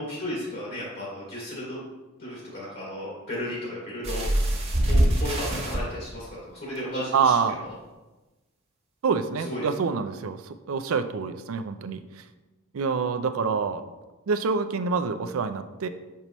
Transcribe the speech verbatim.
面白いですけどね、やっぱあのデュッセルドドルフとかなんかあのベルリンとかやっぱいろいろ、こう交換されたりしますから、それで同じ都市っていうのは、ああ、そうですね。いや、すごいですよね。そうなんですよ。そおっしゃる通りですね、ほんとに。いや、だから、で、奨学金でまずお世話になって